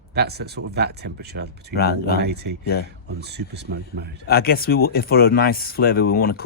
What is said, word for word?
That's at sort of that temperature between right, one eighty right. yeah. on super smoke mode. I guess we will, if for a nice flavour we want to